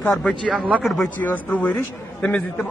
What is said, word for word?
बच्ची लकट बच्ची त्रुह वरिश तमिस